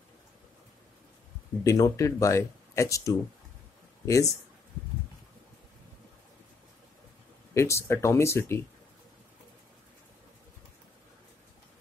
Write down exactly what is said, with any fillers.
denoted by H two is its atomicity